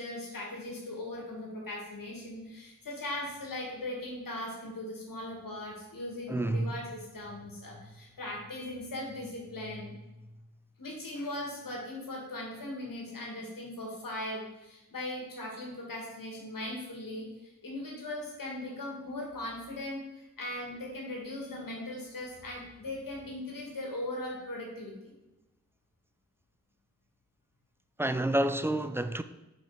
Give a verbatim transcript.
strategies to overcome the procrastination, such as like breaking tasks into the smaller parts, using Mm. reward systems, uh, practicing self-discipline, which involves working for twenty-five minutes and resting for five. By tackling procrastination mindfully, individuals can become more confident, and they can reduce the mental stress, and they can increase their overall productivity. Fine, and also the tool.